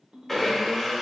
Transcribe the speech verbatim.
(no speech)